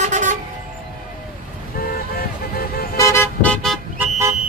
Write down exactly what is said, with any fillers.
(no speech)